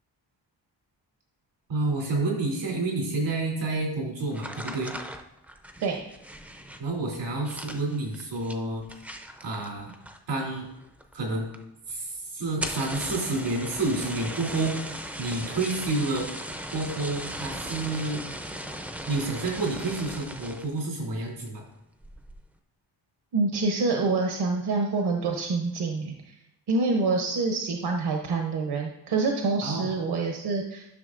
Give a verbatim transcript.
啊、我想问你一下，因为你现在在工作嘛，对不对？对。然后我想要是问你说，啊、当可能四三四十年、四五十年过后，你退休了过后，还是你有想象过你退休生活过后是什么样子吗？嗯，其实我想象过很多情景，因为我是喜欢海滩的人，可是同时哦，我也是